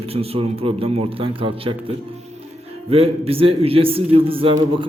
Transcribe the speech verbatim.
bütün sorun problem ortadan kalkacaktır. Ve bize ücretsiz yıldızlarla bakım